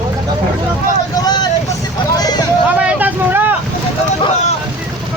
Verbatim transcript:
Mamaya, taas muna!